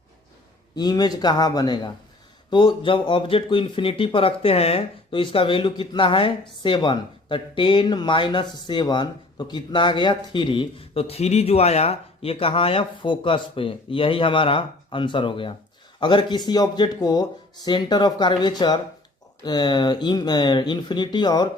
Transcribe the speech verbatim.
Image कहाँ बनेगा। तो जब ऑब्जेक्ट को इन्फिनिटी पर रखते हैं तो इसका वैल्यू कितना है, सेवन। तो टेन माइनस सेवन तो कितना आ गया, थ्री। तो थ्री जो आया ये कहाँ आया, फोकस पे। यही हमारा आंसर हो गया। अगर किसी ऑब्जेक्ट को सेंटर ऑफ कर्वेचर इन्फिनिटी और